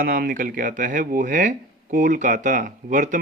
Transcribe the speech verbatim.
नाम निकल के आता है वो है कोलकाता। वर्तमान